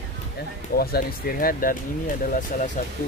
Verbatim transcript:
ya, kawasan istirahat, dan ini adalah salah satu